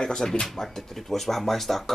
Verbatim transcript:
aikaisemmin, mä ajattelin, että nyt voisi vähän maistaa